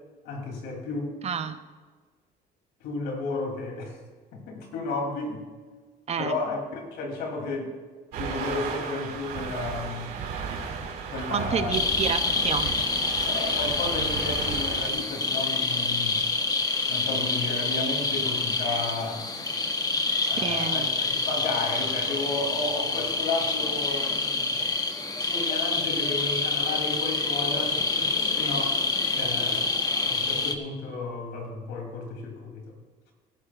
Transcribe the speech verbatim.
anche se è più, Ah, più un lavoro che, che un hobby, eh, però ecco, cioè, diciamo che devo vedere sempre di più quella, fonte di quella, ispirazione. eh, qualcosa che viene più nella vita, se no non, non so come dire, la mia mente comincia Sì, a, a svagare, cioè devo, ho, ho questo lato sognante che devo incanalare in qualcosa, se no eh, a un certo punto vado un po' in cortocircuito.